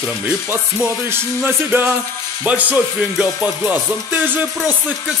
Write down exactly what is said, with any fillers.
Стороны посмотришь на себя, большой фингал под глазом, ты же просто как